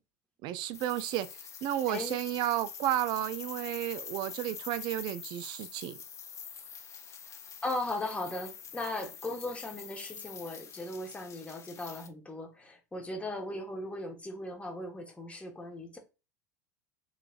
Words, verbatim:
没事，不用谢。那我先要挂了，因为我这里突然间有点急事情。哦，好的好的。那工作上面的事情，我觉得我向你了解到了很多。我觉得我以后如果有机会的话，我也会从事关于教